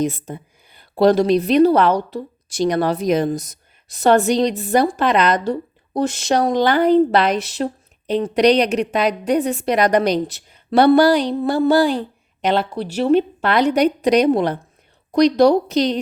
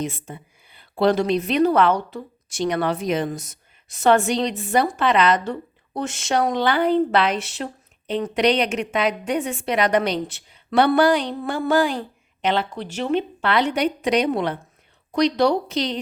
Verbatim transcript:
Quando me vi no alto, tinha nove anos. Sozinho e desamparado, o chão lá embaixo, entrei a gritar desesperadamente. Mamãe, mamãe! Ela acudiu-me pálida e trêmula. Cuidou que